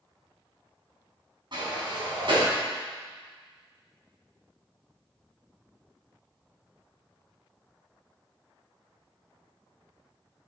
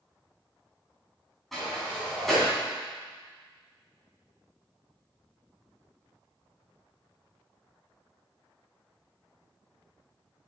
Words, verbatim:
(no speech)